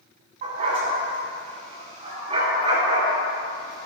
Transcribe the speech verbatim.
(no speech)